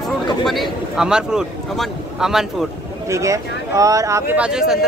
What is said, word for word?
Fruit company अमर fruit अमन अमन fruit, ठीक है। और आपके पास जो संतरा